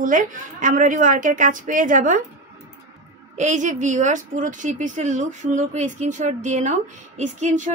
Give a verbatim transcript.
ফুলের এমব্রয়ডারি ওয়ার্কের কাজ পেয়ে যাবা। এই যে ভিউয়ার্স পুরো থ্রি পিসের লুক, সুন্দর করে স্ক্রিনশট দিয়ে নাও। স্ক্রিনশট